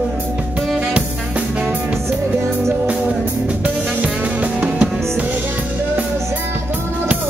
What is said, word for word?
(no speech)